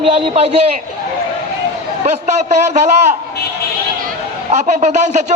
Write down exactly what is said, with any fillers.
मिळाली पाहिजे. प्रस्ताव तयार झाला. आपण प्रधान सचिव